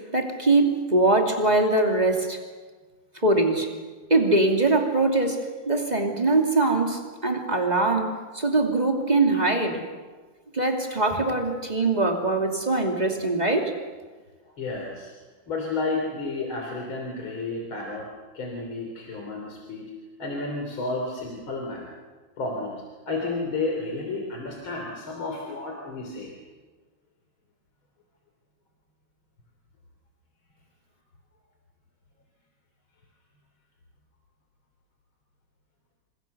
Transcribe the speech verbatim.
that keep watch while the rest forage. If danger approaches, the sentinel sounds an alarm so the group can hide. Let's talk about teamwork. Wow, it's so interesting, right? Yes, birds like the African grey parrot can mimic human speech and even solve simple math problems. I think they really understand some of what we say.